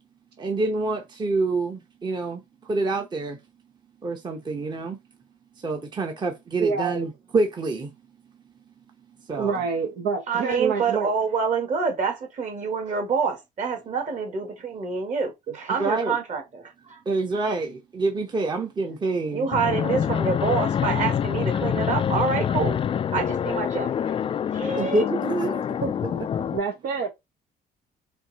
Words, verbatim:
and didn't want to, you know, put it out there or something, you know. So they're trying to cut, get yeah. it done quickly. So right, but I mean, like, but all well and good. That's between you and your boss. That has nothing to do between me and you. I'm right. your contractor. That's right. Get me paid. I'm getting paid. You hiding this from your boss by asking me to clean it up. All right, cool. I just need my check. That's it.